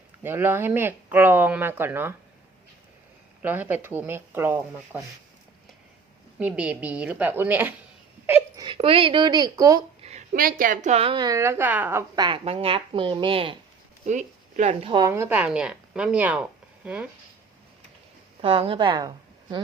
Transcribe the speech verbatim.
เดี๋ยวรอให้แม่กรองมาก่อนเนาะรอให้ปลาทูแม่กรองมาก่อนมีเบบีหรือเปล่าอุ้นเนี่ยอุ้ยดูดิกุ๊กแม่จับท้องแล้วก็เอาปากมางับมือแม่อุ้ยหล่อนท้องหรือเปล่าเนี่ยมะเหมี่ยวฮะท้องหรือเปล่า